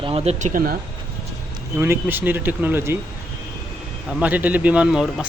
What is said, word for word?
আমাদের ঠিকানা unique machinery technology, Matidali বিমান মোড়।